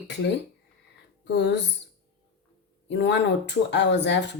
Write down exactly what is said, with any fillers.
quickly because in one or two hours I have to